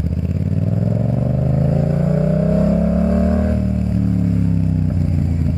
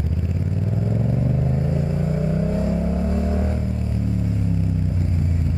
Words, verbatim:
(no speech)